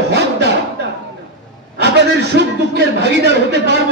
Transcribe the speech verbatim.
আপনাদের সুখ দুঃখের ভাগিদার হতে পারবো।